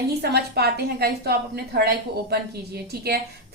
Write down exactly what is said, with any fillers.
नहीं समझ पाते हैं गाइस तो आप अपने थर्ड आई को ओपन कीजिए, ठीक है।